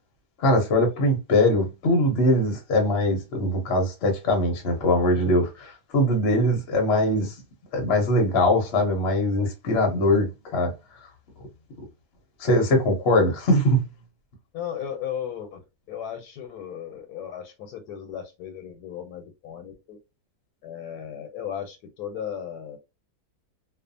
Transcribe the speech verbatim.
Cara, você olha pro Império, tudo deles é mais, no caso, esteticamente, né? Pelo amor de Deus. Tudo deles é mais, é mais legal, sabe? É mais inspirador, cara. Você você concorda? Não, eu, eu, eu acho, eu acho com certeza o Darth Vader virou mais icônico. É, eu acho que toda